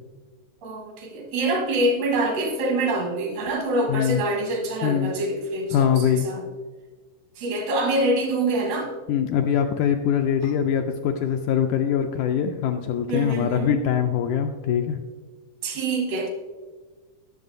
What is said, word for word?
ओह! ठीक है। ये ना प्लेट में डाल के फिर मैं डालूँगी, है ना? थोड़ा ऊपर से हम्म। गार्निश अच्छा लगना हम्म। चाहिए फ्लेम हाँ सॉस के वही। साथ। ठीक है, तो अब ये रेडी हो गया है ना? हम्म, अभी आपका ये पूरा रेडी है, अभी आप इसको अच्छे से सर्व करिए और खाइए, हम चलते हुँ, हैं, हुँ, हमारा भी हुँ। टाइम हो गया, ठीक है। ठीक है।